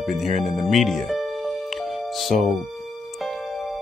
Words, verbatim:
been hearing in the media. So